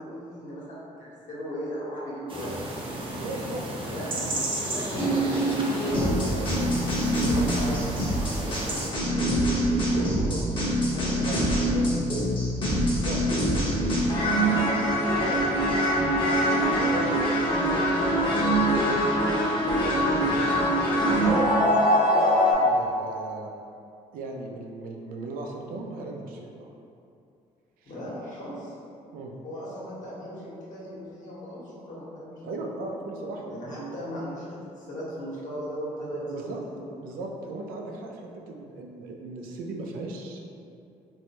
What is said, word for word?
أقول إن مثلًا كريستيانو إيه هاروح أجيب جوان، هو ده الموضوع، لأ المشكلة إن هو آآ يعني من ال من ال من اللي عاصرتهم هالاند مش شايفه آه. لا، لأ خالص. إمم. هو أصلًا وأنت بيمشي كده يعمل فينيا وخلاص شكرًا وأنت هتمشي. أيوه آه، بكل صراحة يعني يعني حتى ما عندوش حتّة الثبات في المستوى ده وابتدى يتصاب بالضبط، كتير. بالضبط. هو أنت عندك حق في حتّة إن إن إن الcity ما فيهاش